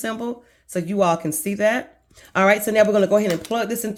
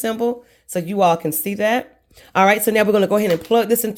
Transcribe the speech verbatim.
symbol so you all can see that. All right, so now we're going to go ahead and plug this into